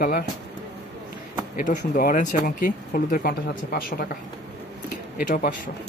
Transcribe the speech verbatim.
Colour, এটাও সুন্দর, orange এবং কি হলুদের কন্ট্রাস্ট আছে, পাঁচশো টাকা, এটাও পাঁচশো।